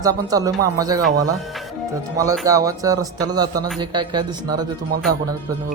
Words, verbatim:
आज आपण चाललोय मामाच्या गावाला. तर तुम्हाला गावाच्या रस्त्याला जाताना जे काय काय दिसणार आहे ते तुम्हाला दाखवण्याचा प्रयत्न